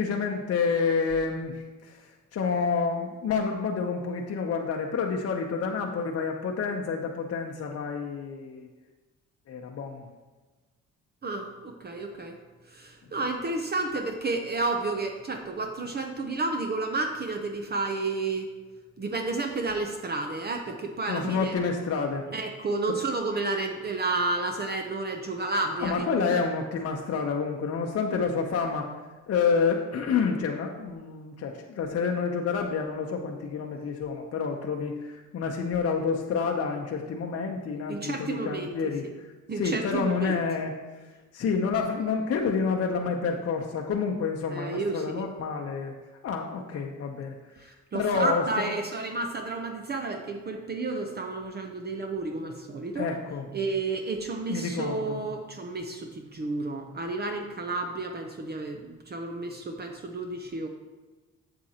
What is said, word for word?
semplicemente diciamo, ma, ma devo un pochettino guardare, però di solito da Napoli vai a Potenza e da Potenza vai era buono. Ah, ok, ok. No, è interessante perché è ovvio che, certo, quattrocento chilometri con la macchina te li fai, dipende sempre dalle strade, eh, perché poi alla fine... Sono ottime strade. Ecco, non sono come la, la, la Salerno-Reggio Calabria. No, ma quella è un'ottima strada comunque, nonostante la sua fama. Eh, cioè, una, cioè, la Salerno-Reggio Calabria non lo so quanti chilometri sono, però trovi una signora autostrada in certi momenti. In, in certi momenti, sì. In sì, però non è... Sì, non, ha, non credo di non averla mai percorsa, comunque insomma eh, è una strada sì. normale. Ah, ok, va bene. L'ho però, fatta sto... e sono rimasta traumatizzata perché in quel periodo stavano facendo dei lavori come al solito, ecco, e, e ci ho messo, ci ho messo, ti giuro, arrivare in Calabria penso di aver, ci avrò messo penso dodici o